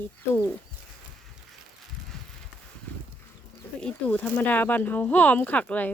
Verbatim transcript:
อีตู่อีตู่ธรรมดาบ้านเฮาหอมคักเลย